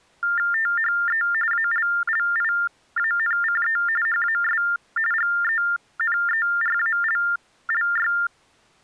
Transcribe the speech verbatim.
(no speech)